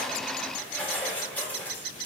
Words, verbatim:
(no speech)